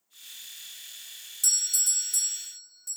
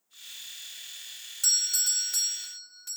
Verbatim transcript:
(no speech)